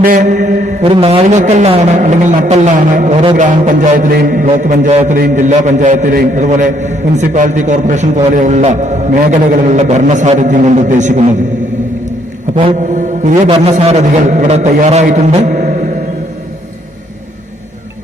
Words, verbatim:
ഒരു നാഴികക്കല്ലാണ് അല്ലെങ്കിൽ നട്ടെല്ലാണ് ഓരോ ഗ്രാമപഞ്ചായത്തിലെയും ബ്ലോക്ക് പഞ്ചായത്തിലെയും ജില്ലാ പഞ്ചായത്തിലെയും അതുപോലെ മുനിസിപ്പാലിറ്റി കോർപ്പറേഷൻ പോലെയുള്ള മേഖലകളിലുള്ള ഭരണസാരഥ്യം കൊണ്ട് ഉദ്ദേശിക്കുന്നത്. അപ്പോൾ പുതിയ ഭരണസാരഥികൾ ഇവിടെ തയ്യാറായിട്ടുണ്ട്.